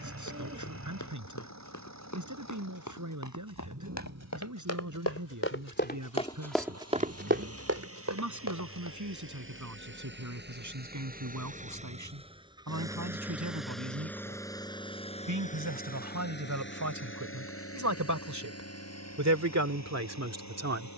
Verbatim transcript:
Sculptural and painted, instead of being more frail and delicate, is always larger and heavier than that of the average person. But musculars often refuse to take advantage of superior positions gained through wealth or station, and are inclined to treat everybody as an equal. Being possessed of a highly developed fighting equipment is like a battleship, with every gun in place most of the time.